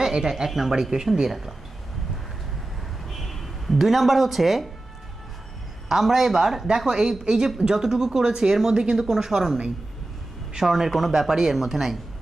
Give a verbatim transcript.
এটা এক number equation দিয়ে রাখলাম। দুই নাম্বার হচ্ছে আমরা এবার দেখো এই এই যে যতটুকু করেছি এর মধ্যে কিন্তু কোনো স্মরণ নেই, স্মরণের কোনো ব্যাপারই এর মধ্যে নাই।